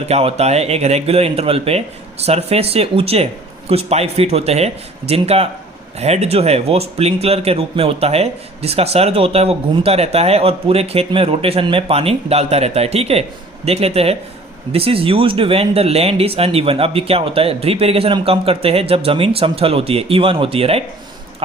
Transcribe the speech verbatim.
क्या होता है, एक रेगुलर इंटरवल पे सरफेस से ऊंचे कुछ पाइप फिट होते हैं जिनका हेड जो है वो स्प्रिंकलर के रूप में होता है, जिसका सर जो होता है वो घूमता रहता है और पूरे खेत में रोटेशन में पानी डालता रहता है। ठीक है, देख लेते हैं। This is used when the land is uneven. अब ये क्या होता है, ड्रिप इरिगेशन हम कम करते हैं जब ज़मीन समतल होती है, इवन होती है, राइट।